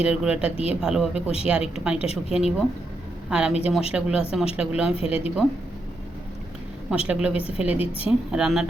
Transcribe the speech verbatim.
জিরার গুঁড়াটা দিয়ে ভালোভাবে কষিয়ে আর একটু পানিটা শুকিয়ে নিব। আর আমি যে মশলাগুলো আছে মশলাগুলো আমি ফেলে দিব, মশলাগুলো বেশি ফেলে দিচ্ছি। রান্নাটা